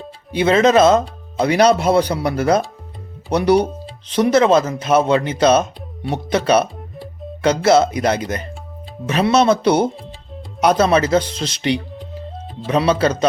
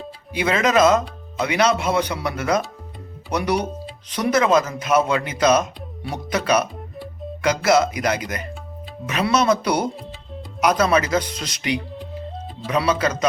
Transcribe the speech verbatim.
ಇವೆರಡರ ಅವಿನಾಭಾವ ಸಂಬಂಧದ ಒಂದು ಸುಂದರವಾದಂತಹ ವರ್ಣಿತ ಮುಕ್ತಕ ಕಗ್ಗ ಇದಾಗಿದೆ. ಬ್ರಹ್ಮ ಮತ್ತು ಆತ ಮಾಡಿದ ಸೃಷ್ಟಿ, ಬ್ರಹ್ಮಕರ್ತ